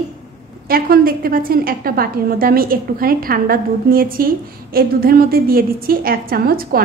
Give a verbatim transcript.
এখন দেখতে পাচ্ছেন একটা বাটির মধ্যে আমি একটুখানি ঠান্ডা দুধ নিয়েছি। এই দুধের মধ্যে দিয়ে দিচ্ছি এক চামচ